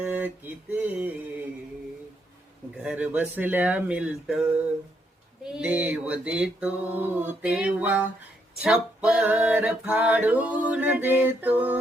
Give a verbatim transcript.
किती घर बसल्या मिळत, देव देतो तेव्हा छप्पर फाडून देतो.